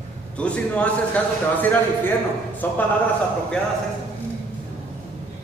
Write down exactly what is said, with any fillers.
Tú si no haces caso te vas a ir al infierno. ¿Son palabras apropiadas esas?